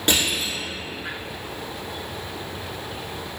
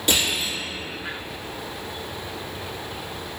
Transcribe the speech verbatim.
(no speech)